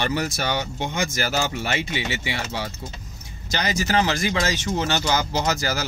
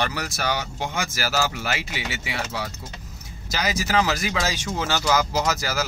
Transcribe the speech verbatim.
normal सा, बहुत ज़्यादा आप लाइट ले लेते हैं हर बात को, चाहे जितना मर्जी बड़ा इशू हो ना, तो आप बहुत ज़्यादा